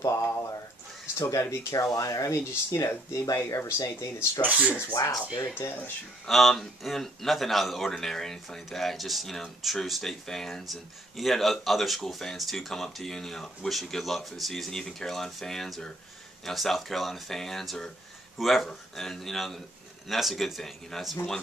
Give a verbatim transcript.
football, or still got to beat Carolina. I mean, just, you know, anybody ever say anything that struck you as, wow, there it is? Um, and nothing out of the ordinary, anything like that. Just, you know, true State fans. And you had other school fans, too, come up to you and, you know, wish you good luck for the season, even Carolina fans or, you know, South Carolina fans or whoever. And, you know, and that's a good thing. You know, that's one